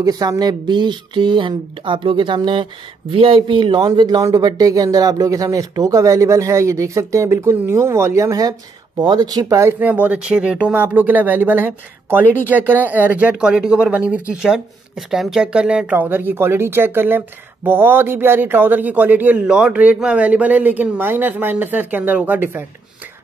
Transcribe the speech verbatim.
के सामने beech tree आप लोगों के सामने वीआईपी लॉन विद लॉन दुपट्टे के अंदर आप लोगों के सामने स्टॉक अवेलेबल है। ये देख सकते हैं बिल्कुल न्यू वॉल्यूम है, बहुत अच्छी प्राइस में, बहुत अच्छे रेटों में आप लोग के लिए अवेलेबल है। क्वालिटी चेक करें, एयरजेट क्वालिटी के ऊपर बनी हुई की शर्ट, स्टैम्प चेक कर लें, ट्राउजर की क्वालिटी चेक कर लें, बहुत ही प्यारी ट्राउजर की क्वालिटी है। लॉट रेट में अवेलेबल है लेकिन माइनस माइनस है, इसके अंदर होगा डिफेक्ट।